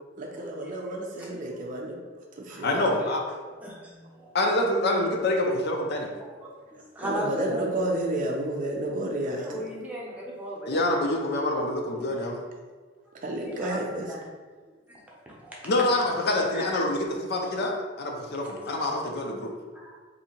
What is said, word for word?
I know. أنا ذات أنا ممكن طريقة مختلفة ثانية. أنا بدأ نقول يا أبو ذا نقول يا. يا رب يجيكم يا مرة بدكم جواني هم. خليك كاهد بس. نو أنا بخلي أنا لو لقيت اتفاق كده أنا بختلفهم أنا ما عرفت جواني جروب.